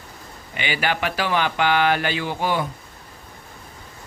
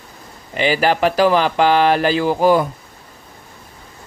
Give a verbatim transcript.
Eh dapat to mapalayo ko.